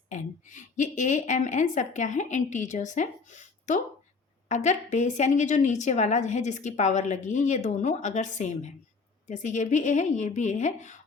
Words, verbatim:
N. ये A M N सब क्या है, इंटीजर्स हैं। तो अगर बेस यानी कि जो नीचे वाला है जिसकी पावर लगी है, ये दोनों अगर सेम है, जैसे ये भी ए है ये भी ए है